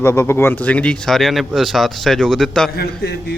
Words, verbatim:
ਬਾਬਾ ਭਗਵੰਤ ਸਿੰਘ ਜੀ ਸਾਰਿਆਂ ਨੇ ਸਾਥ ਸਹਿਯੋਗ ਦਿੱਤਾ।